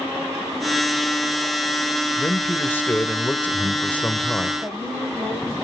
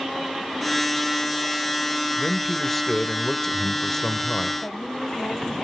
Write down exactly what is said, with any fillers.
Then Peter stood and looked at him for some time.